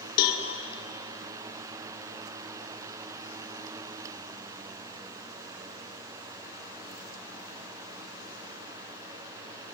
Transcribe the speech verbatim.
(no speech)